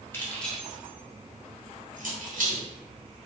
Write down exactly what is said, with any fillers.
(no speech)